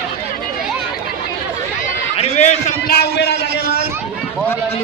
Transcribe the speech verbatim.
आणि वेळ संपला. उभे राहा.